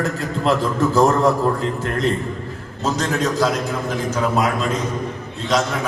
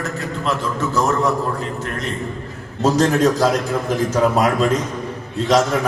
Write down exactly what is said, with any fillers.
ಕನ್ನಡಕ್ಕೆ ತುಂಬ ದೊಡ್ಡ ಗೌರವ ಕೊಡಲಿ ಅಂತ ಹೇಳಿ ಮುಂದೆ ನಡೆಯೋ ಕಾರ್ಯಕ್ರಮದಲ್ಲಿ ಈ ಥರ ಮಾಡಬೇಡಿ. ಈಗಾಗಲೇ